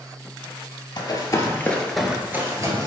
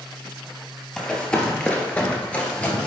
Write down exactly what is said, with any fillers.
(no speech)